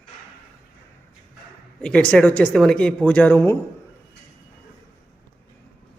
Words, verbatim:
ఇక ఇటు సైడ్ వచ్చేస్తే మనకి పూజా రూము,